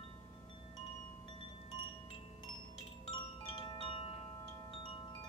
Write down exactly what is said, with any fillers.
(no speech)